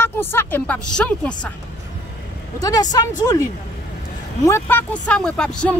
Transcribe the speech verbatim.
pas comme ça et m'pas jamais comme ça. Vous tenez ça m'dou lin. Moi pas comme ça, moi pas jamais